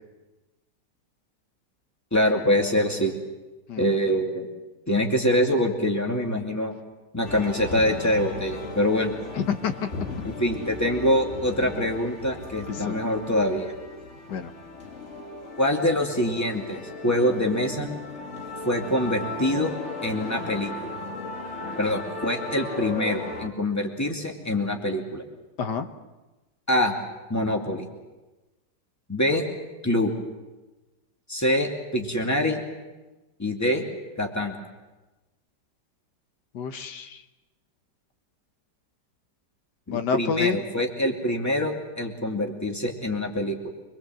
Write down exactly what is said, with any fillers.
Claro, puede ser, sí. Mm. Eh, tiene que ser eso porque yo no me imagino una camiseta hecha de botella. Pero bueno, en fin, te tengo otra pregunta que está Listo. mejor todavía. Bueno, ¿Cuál de los siguientes juegos de mesa fue convertido en una película? Perdón, fue el primero en convertirse en una película. ajá. A. Monopoly. B. Club. C. Pictionary. Y D. Catán. Ush. El Monopoly. primero, fue el primero en convertirse en una película.